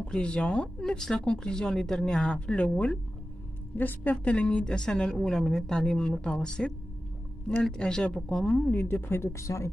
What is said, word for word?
كونكلوزيون نفس لا كونكلوزيون اللي درناها في الاول. جسبر تلاميذ السنه الاولى من التعليم المتوسط نالت اعجابكم لي دو برودكسيون